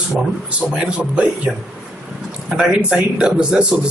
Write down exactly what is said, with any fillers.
one, so minus one by n. And again sine term is there, so this